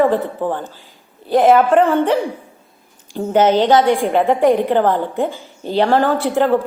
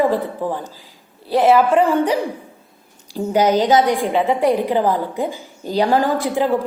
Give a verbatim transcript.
யோகத்துக்கு போவாங்க. அப்புறம் வந்து இந்த ஏகாதசி விரதத்தை இருக்கிறவாளுக்கு யமனோ சித்திரகுப்த